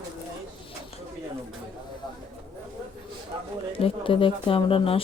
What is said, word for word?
দেখতে দেখতে আমরা নাশ